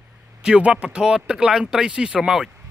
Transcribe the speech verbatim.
chiều vấp thò tức lang tây si sờ mỏi